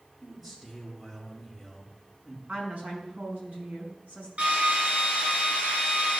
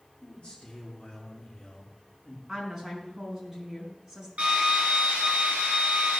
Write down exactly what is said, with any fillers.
Stay a while on the hill. And as I'm proposing to you, says